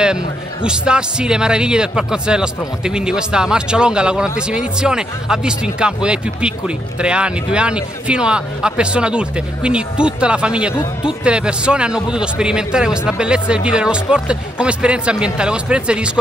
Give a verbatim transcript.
gustarsi le meraviglie del Parco Nazionale dell'Aspromonte. Quindi questa marcia longa alla quarantesima edizione ha visto in campo dai più piccoli, tre anni, due anni, fino a, a persone adulte, quindi tutta la famiglia, tu, tutte le persone hanno potuto sperimentare questa bellezza del vivere lo sport come esperienza ambientale, come esperienza di